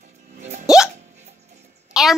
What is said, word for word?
What?